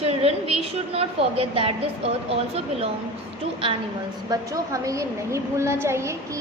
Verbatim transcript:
Children, we should not forget that this earth also belongs to animals. बच्चों, हमें ये नहीं भूलना चाहिए कि